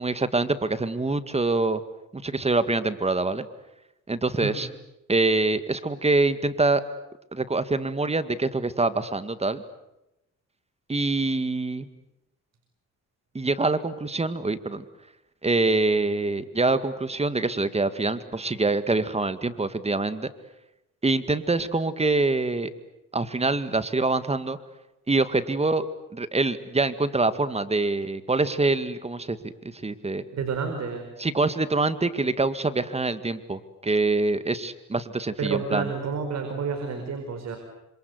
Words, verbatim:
muy exactamente porque hace mucho, mucho que salió la primera temporada, ¿vale? Entonces, eh, es como que intenta reco- hacer memoria de qué es lo que estaba pasando, tal. Y, y llega a la conclusión, uy, perdón, eh, llega a la conclusión de que eso, de que al final pues sí que, que ha viajado en el tiempo, efectivamente. E intenta es como que al final la serie va avanzando y el objetivo, re- él ya encuentra la forma de cuál es el, ¿cómo se dice? Se dice? Detonante. Sí, cuál es el detonante que le causa viajar en el tiempo, que es bastante sencillo, Pero, en en plan. plan, ¿cómo, en plan, cómo viaja en el tiempo? O sea,